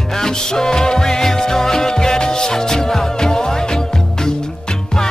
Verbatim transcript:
I'm sorry it's gonna get shut you out.